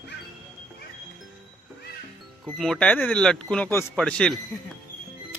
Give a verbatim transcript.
खूप मोठा आहे ते, लटकू नकोस, पडशील.